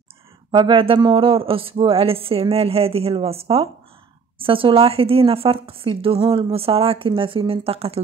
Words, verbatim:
وبعد مرور أسبوع على استعمال هذه الوصفة ستلاحظين فرق في الدهون المتراكمة في منطقة